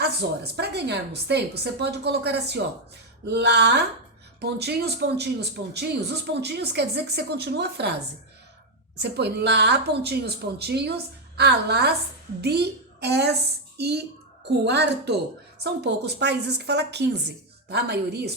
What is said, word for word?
as horas. Para ganharmos tempo, você pode colocar assim, ó, lá, pontinhos, pontinhos, pontinhos. Os pontinhos quer dizer que você continua a frase. Você põe lá, pontinhos, pontinhos, a las diez e cuarto. São poucos países que falam quinze, tá? A maioria